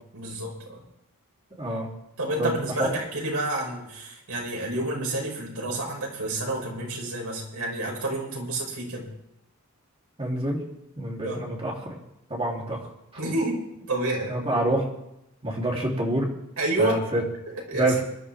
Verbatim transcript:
بالضبط آه. اه. طب انت طب بالنسبة لك ح- احكي لي بقى عن يعني اليوم المثالي في الدراسة عندك في الثانوي كان بيمشي ازاي مثلا؟ يعني اكتر يوم تنبسط فيه كده. انزل من بيتنا اه. متأخر، طبعا متأخر. طبيعي. أبقى أروح ما أحضرش الطابور. ده ايوه. أساسي. ده يس.